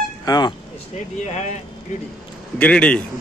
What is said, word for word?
हाँ, स्टेट ये है गिरिडीह। गिरिडीह